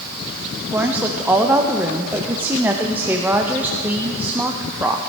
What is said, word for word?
Florence looked all about the room, but could see nothing save Roger's clean smock frock